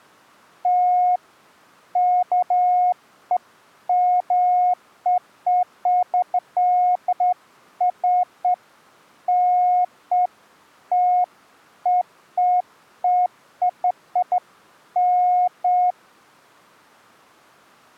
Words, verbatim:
(no speech)